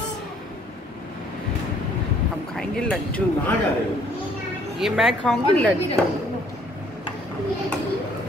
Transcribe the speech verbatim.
हम खाएंगे लड्डू। ये मैं खाऊंगी लड्डू।